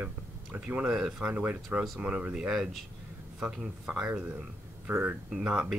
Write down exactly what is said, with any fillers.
If you want to find a way to throw someone over the edge, fucking fire them for not being